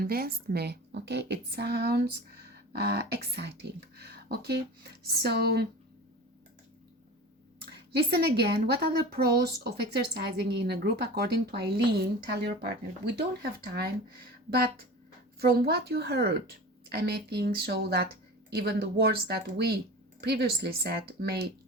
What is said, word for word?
invest में. Okay, it sounds uh, exciting. Okay, so listen again. What are the pros of exercising in a group according to Eileen? Tell your partner. We don't have time, but from what you heard, I may think so that even the words that we previously said may